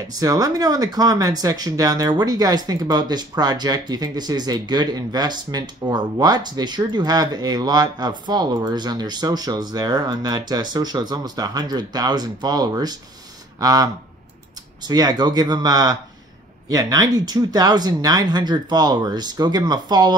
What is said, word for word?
So let me know in the comment section down there, what do you guys think about this project? Do you think this is a good investment or what? They sure do have a lot of followers on their socials there. On that uh, social, it's almost one hundred thousand followers. Um, so yeah, go give them, uh, yeah, ninety-two thousand nine hundred followers. Go give them a follow.